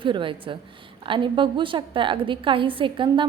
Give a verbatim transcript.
फिरवायचं आणि बघू शकता अगदी काही सेकंदा